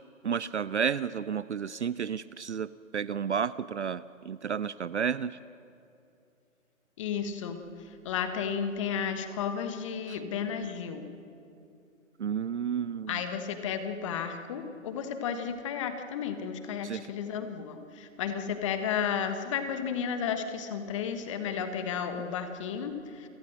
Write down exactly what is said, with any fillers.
umas cavernas, alguma coisa assim, que a gente precisa pegar um barco para entrar nas cavernas. Isso. Lá tem, tem as covas de Benazil. Hum, Aí você pega o barco, ou você pode ir de caiaque também, tem uns caiaques sim. que eles alugam. Mas você pega, se vai com as meninas, acho que são três, é melhor pegar o barquinho.